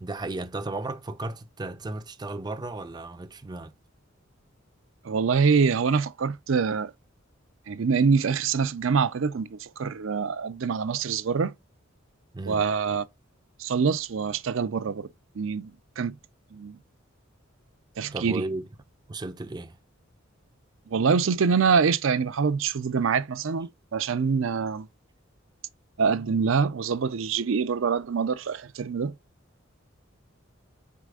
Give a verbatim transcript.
دي حقيقة. انت طب عمرك فكرت ت- تسافر تشتغل بره ولا ما جاتش في دماغك؟ والله هو انا فكرت، يعني بما اني في اخر سنه في الجامعه وكده كنت بفكر اقدم على ماسترز بره امم. واخلص واشتغل بره برضه، يعني كان طب تفكيري. وايه، وصلت لايه؟ والله وصلت ان انا قشطه، يعني بحاول اشوف جامعات مثلا عشان اقدم لها واظبط الجي بي اي برضه على قد ما اقدر في اخر ترم ده.